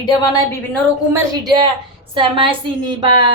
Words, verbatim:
পিঠা বানায় বিভিন্ন রকমের পিঠা সেমাই চিনি বা